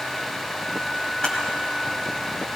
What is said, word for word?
(no speech)